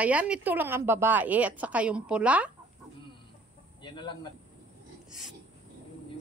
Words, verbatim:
Ayan, ito lang ang babae at saka yung pula. Hmm. Yan na lang.